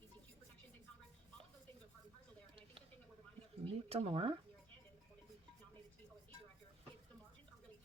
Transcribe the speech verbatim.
Meet Delora.